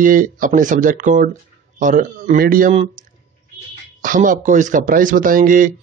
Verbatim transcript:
ये अपने subject code और मीडियम हम आपको इसका प्राइस बताएंगे।